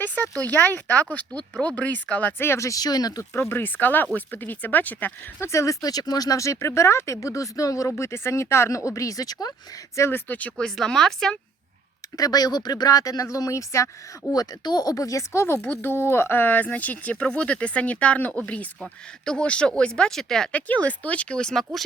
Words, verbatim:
впоратися, то я їх також тут пробризкала. Це я вже щойно тут пробризкала. Ось, подивіться, бачите? Ну, цей листочок можна вже і прибирати. Буду знову робити санітарну обрізочку. Цей листочок ось зламався. Треба його прибрати, надломився. От, то обов'язково буду е, значить, проводити санітарну обрізку. Того, що ось, бачите, такі листочки, ось макушечки,